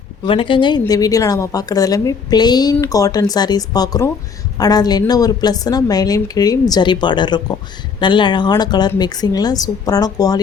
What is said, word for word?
வணக்கங்க. இந்த வீடியோவில் நம்ம பார்க்குறது எல்லாமே பிளெயின் காட்டன் சாரீஸ் பார்க்குறோம். ஆனால் அதில் என்ன ஒரு ப்ளஸ்னால் மேலேயும் கீழேயும் ஜரி பார்டர் இருக்கும். நல்ல அழகான கலர் மிக்சிங்கில் சூப்பரான குவாலிட்டி